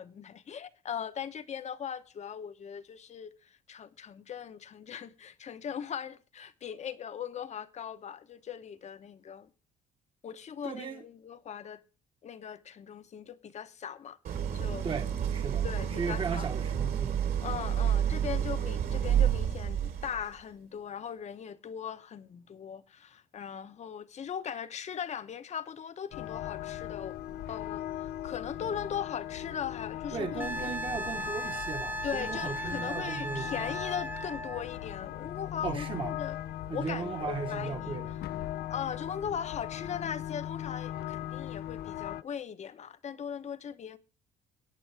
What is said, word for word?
呃，但这边的话，主要我觉得就是城城镇城镇城镇化比那个温哥华高吧。就这里的那个，我去过那个温哥华的那个城中心，就比较小嘛，就对，是的，对，是一个非常小的市中心。嗯嗯，这边就比这边就明显大很多，然后人也多很多。然后其实我感觉吃的两边差不多，都挺多好吃的。呃，可能多伦多好吃的还就是对多伦多应该要更多一些吧？对，就可能会便宜的更多一点。温哥华哦是吗？我感觉温哥华还是比较贵的。呃，就温哥华好吃的那些，通常肯定也会比较贵一点嘛。但多伦多这边